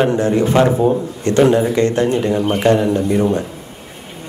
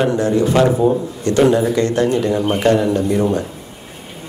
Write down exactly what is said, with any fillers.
Dari parfum itu tidak ada kaitannya dengan makanan dan minuman.